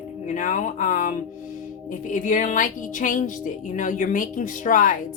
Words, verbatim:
You know, um, if, if you didn't like it, you changed it. You know, you're making strides.